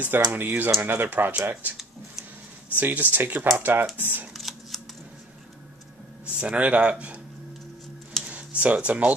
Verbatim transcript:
that I'm going to use on another project. So you just take your pop dots, center it up. So it's a multi